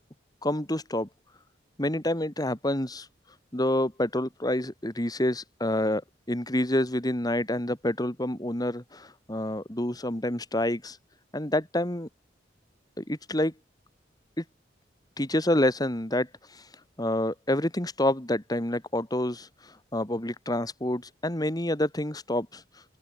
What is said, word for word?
come to stop. Many time it happens, the petrol price recess uh, increases within night, and the petrol pump owner uh, do sometimes strikes, and that time it's like it teaches a lesson that uh, everything stopped that time, like autos, uh, public transports, and many other things stops.